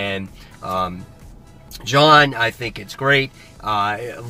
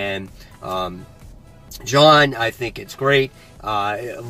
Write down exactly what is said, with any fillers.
And um, John, I think it's great. Uh,